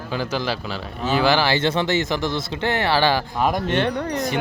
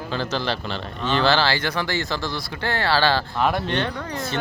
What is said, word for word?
కొనేతోళ్ళు తక్కున్నారు. ఈ వారం ఐదో సంత ఈ సంత చూసుకుంటే ఆడ ఆడ